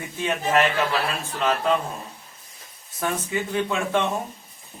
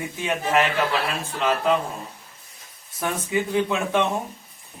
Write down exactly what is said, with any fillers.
द्वितीय अध्याय का वर्णन सुनाता हूँ। संस्कृत भी पढ़ता हूँ